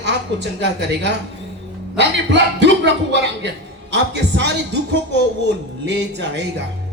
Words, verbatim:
आपको चंगा करेगा। आपके सारे दुखों को वो ले जाएगा।